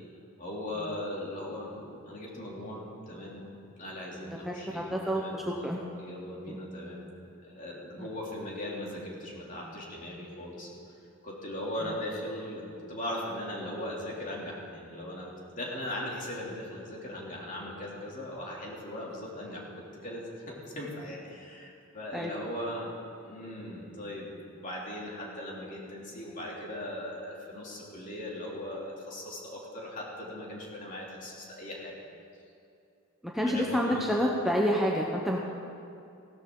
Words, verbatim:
هو اللي هو أنا جِبت مجموع تمام، أهلي عايزينّي دخلت أخُش هندسة وشكرًا. يالّا بينا تمام، آآ إمم. هو في المجال ما ذاكرتش ما تعبتش دماغي خالص، كنت اللي هو أنا داخل كنت باعرف إن أنا اللي هو أذاكر أنجح، يعني اللي هو أنا كنت داخل أنا عامل حسابي أنا داخل أذاكر أنجح، أنا هاعمل كذا، كذا، آه هاحل في الورقة بالضبط أنجح، فكنت كده ز في حياتي، فاللي أيوه. هو إمم، طيب وبعدين حتى لمّا جه التنسيق وبعد كده في نُص كُلّية اللي هو اتخصصت أكتر، حتى ده ما كانش فارق معايا اتخصصت أي حاجة. ما كانش اللي لسه عندك هو شغف بأي حاجة، فأنت م